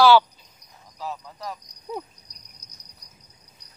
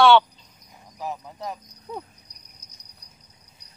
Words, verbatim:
Mantap. Mantap, mantap. Uh.